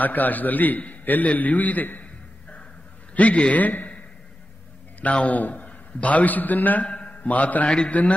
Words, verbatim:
ಆಕಾಶದಲ್ಲಿ ಎಲ್ಲೆಲ್ಲಿಯೂ ಇದೆ. ಹೀಗೆ ನಾವು ಭಾವಿಸಿದ್ದನ್ನ, ಮಾತನಾಡಿದ್ದನ್ನ